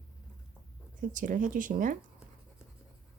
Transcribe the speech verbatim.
색칠을 해주시면